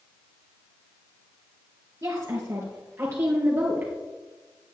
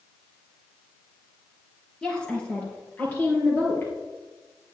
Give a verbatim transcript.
Yes, I said, I came in the boat.